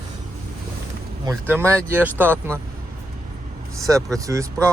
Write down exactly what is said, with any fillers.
Мультимедія штатна. Все працює справно.